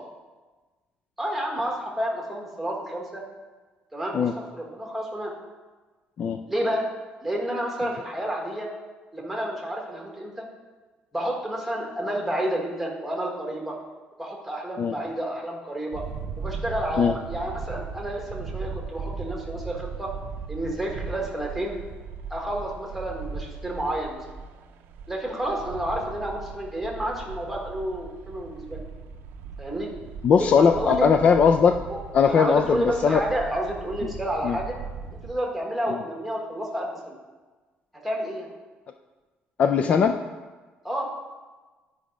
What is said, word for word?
اه يا عم اصحى فاهم اصلي الصلاه الخمسه تمام واستغفر ربنا خلاص وانام. ليه بقى؟ لان انا مثلا في الحياه العاديه لما انا مش عارف انا هموت امتى بحط مثلا امال بعيده جدا وامال قريبه، وبحط احلام مم. بعيده واحلام قريبه، وبشتغل على مم. يعني مثلا انا لسه من شويه كنت بحط لنفسي مثلا خطه ان ازاي في خلال سنتين اخلص مثلا ماجستير معين مثلا، لكن خلاص انا لو عارف ان انا هموت السنه الجايه ما عادش الموضوع ده له قيمه بالنسبه لي. فاهمني؟ بص اقول لك انا فاهم قصدك انا فاهم عاوزك تقول قصدك لي بس بس انا حاجه، عاوزك تقول لي مثال على مم. حاجه انت تقدر تعملها مم. وتنميها وتخلصها قبل سنه، هتعمل ايه يعني؟ قبل سنه اه